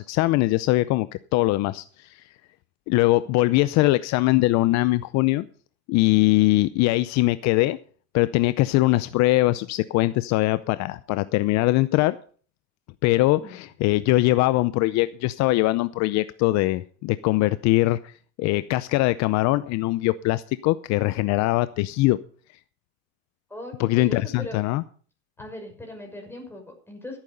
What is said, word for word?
exámenes, ya sabía como que todo lo demás. Luego volví a hacer el examen de la UNAM en junio y, y ahí sí me quedé, pero tenía que hacer unas pruebas subsecuentes todavía para, para terminar de entrar. Pero eh, yo llevaba un proyecto, yo estaba llevando un proyecto de, de convertir eh, cáscara de camarón en un bioplástico que regeneraba tejido. Okay, un poquito interesante, pero, ¿no? A ver, espera, me perdí un poco. Entonces,